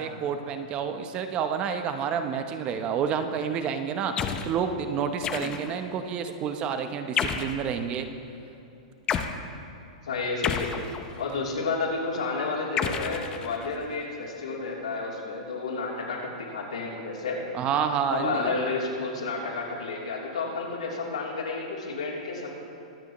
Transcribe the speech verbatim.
एक कोट पहन के आओ, इससे क्या होगा ना, एक हमारा मैचिंग रहेगा। और जब हम कहीं भी जाएंगे ना तो लोग नोटिस करेंगे ना इनको कि ये स्कूल से आ रहे हैं, डिसिप्लिन में रहेंगे। सही है। और दूसरी बात, अभी कुछ आने वाले दिन में ग्वालियर में फेस्टिवल रहता है, उसमें तो वो नाटक वाटक दिखाते हैं जैसे। हाँ हाँ, स्कूल से नाटक वाटक लेके आते, तो अपन कुछ ऐसा प्लान करेंगे कुछ इवेंट के सब